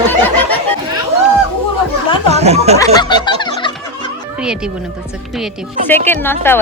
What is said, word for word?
Creative हुनुपर्छ, creative. Second नसावा